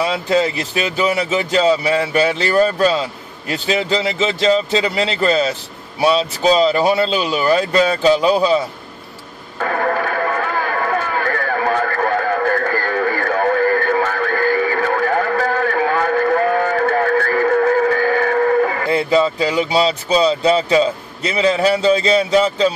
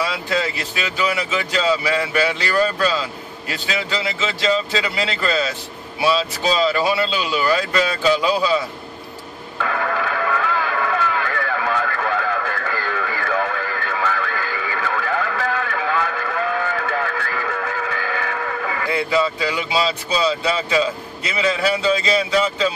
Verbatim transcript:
Ron Tag, you're still doing a good job, man. Bad Leroy Brown, you're still doing a good job to the mini grass. Mod Squad, Honolulu, right back. Aloha. Hey, Doctor, look, Mod Squad, Doctor, give me that handle again, Doctor.